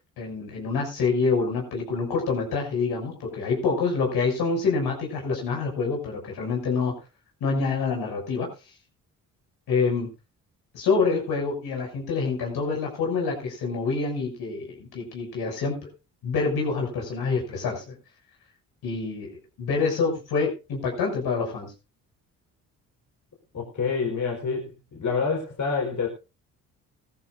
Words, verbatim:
en, en una serie o en una película, un cortometraje, digamos, porque hay pocos, lo que hay son cinemáticas relacionadas al juego, pero que realmente no, no añaden a la narrativa, eh, sobre el juego, y a la gente les encantó ver la forma en la que se movían y que, que, que, que hacían ver vivos a los personajes y expresarse. Y ver eso fue impactante para los fans. Ok, mira, sí, la verdad es que está interesante.